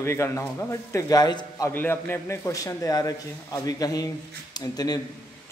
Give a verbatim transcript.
भी करना होगा। बट गाइज अगले अपने अपने क्वेश्चन तैयार रखिए। अभी कहीं इतने